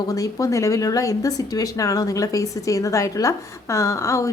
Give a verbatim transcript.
പോകുന്നത്. ഇപ്പോൾ നിലവിലുള്ള എന്ത് സിറ്റുവേഷനാണോ നിങ്ങൾ ഫേസ് ചെയ്യുന്നതായിട്ടുള്ള ആ ഒരു